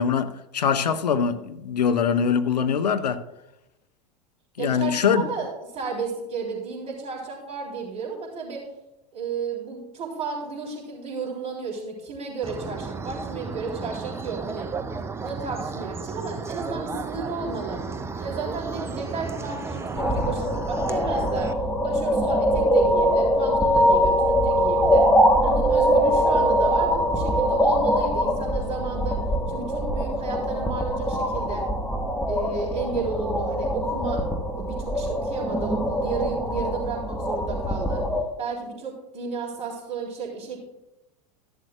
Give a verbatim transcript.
Ona çarşafla mı diyorlar, hani öyle kullanıyorlar da. Ya Yani şöyle çarşafa da serbestlik gelmedi. Dinde çarşaf var diye biliyorum ama tabii e, bu çok farklı o şekilde yorumlanıyor. Şimdi kime göre çarşaf var, kime göre çarşaf yok. Hani bunu tartışmak için ama en azından bir sınırı olmalı. Ya zaten ne diyecekler ki pantolon başına bak demezler. Başörtüsü var, etek de giyebilir, pantolon da giyebilir, tülük de giyebilir. Hani bunun özgürlüğü şu anda da var. Bu şekilde olmalıydı. İnsanlar zamanında çünkü çok büyük hayatlarına mal olacak şekilde e, engel olundu. Hani okuma, birçok kişi okuyamadı. Okulu yarı, yarıda bırakmak zorunda kaldı. Belki birçok dini hassasiyet olan kişiler işe